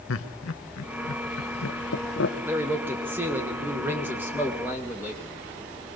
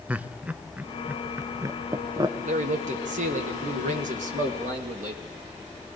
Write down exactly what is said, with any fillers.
Billy looked at the ceiling at blue rings of smoke languidly.